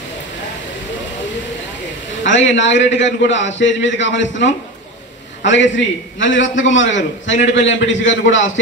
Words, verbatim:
అలాగే నాగిరెడ్డి గారిని కూడా స్టేజ్ మీదకి ఆహ్వానిస్తున్నాం. అలాగే శ్రీ నల్లి రత్నకుమార్ గారు సైనడిపల్లి ఎంపీటీసీ గారిని కూడా